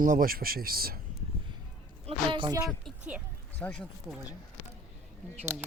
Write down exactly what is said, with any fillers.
Bununla baş başayız. Versiyon iki. Sen şunu tut babacığım. İlk önce